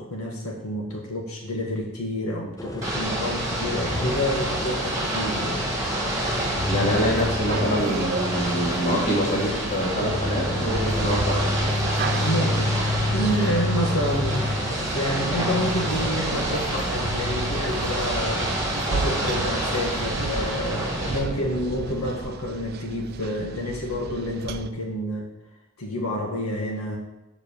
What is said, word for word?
بنفسك وما بتطلبش دليفري كتير او ما بتطلبش من مطاعم كتير او كده بتقدر تجيب. يعني أنا ألاقي نفسي مثلا مقضي مصاريف ثلاث آلاف مرة واحدة. مثلا يعني انت ممكن تكون مثلا ممكن ممكن بقى تفكر انك تجيب تناسي برضه اللي انت ممكن تجيب عربية هنا